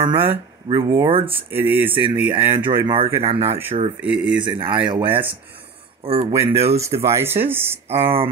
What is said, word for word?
Karma Rewards. It is in the Android market. I'm not sure if it is in iOS or Windows devices. Um,